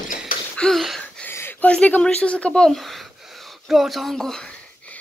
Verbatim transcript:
Păzile că mă să scăpăm. Doar tango.